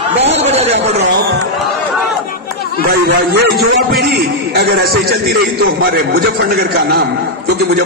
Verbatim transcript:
बहुत बढ़िया व्यापक राव भाई वाह। ये युवा पीढ़ी अगर ऐसे चलती रही तो हमारे मुजफ्फरनगर का नाम, क्योंकि